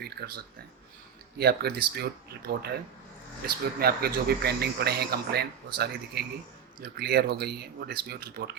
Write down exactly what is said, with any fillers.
Feed कर सकते हैं। ये आपका डिस्प्यूट रिपोर्ट है। डिस्प्यूट में आपके जो भी पेंडिंग पड़े हैं कंप्लेंट वो सारी दिखेंगी। जो क्लियर हो गई है वो डिस्प्यूट रिपोर्ट